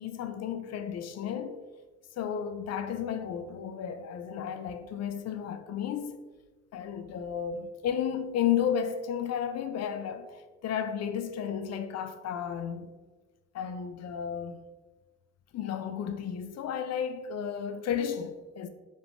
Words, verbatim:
eat something traditional. So that is my go-to. Where, as in, I like to wear salwar kameez, and uh, in Indo-Western kind of way, where uh, there are latest trends like kaftan and uh, long kurtis. So I like uh, traditional.